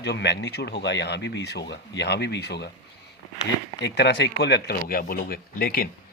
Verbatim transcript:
जो मैग्नीट्यूड होगा यहाँ भी बीस होगा, यहाँ भी बीस होगा। ये एक तरह से इक्वल वेक्टर हो गया आप बोलोगे, लेकिन